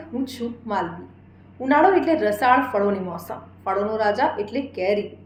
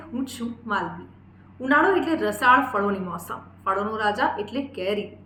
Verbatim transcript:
હું છું માલવી। ઉનાળો એટલે રસાળ ફળોની મોસમ, ફળોનો રાજા એટલે કેરી।